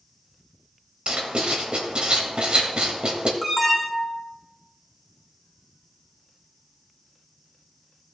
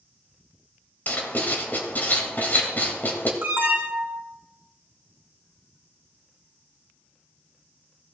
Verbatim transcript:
(no speech)